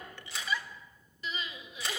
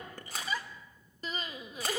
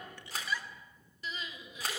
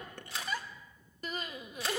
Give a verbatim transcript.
(no speech)